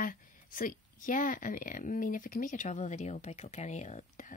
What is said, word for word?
Uh, so yeah, I mean, I mean, if I can make a travel video by Kilkenny,